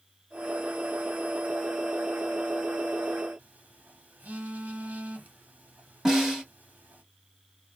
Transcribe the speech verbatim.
(no speech)